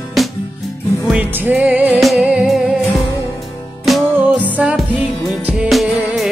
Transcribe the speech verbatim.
गुइठे तो साथी गुइठे